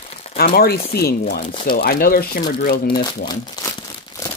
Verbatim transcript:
I'm already seeing one, so I know there's shimmer drills in this one.